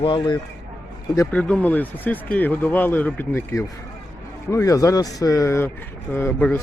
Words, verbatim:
Де придумали сосиски і годували робітників. Ну, я зараз е, е,